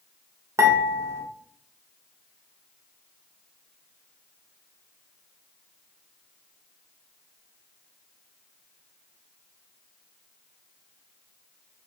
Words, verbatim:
(no speech)